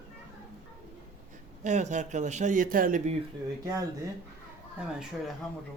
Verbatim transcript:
Evet arkadaşlar, yeterli büyüklüğe geldi. Hemen şöyle hamurumu